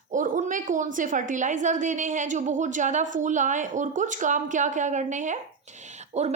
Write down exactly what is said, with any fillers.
और उनमें कौन से फर्टिलाइज़र देने हैं जो बहुत ज़्यादा फूल आए, और कुछ काम क्या क्या करने हैं। और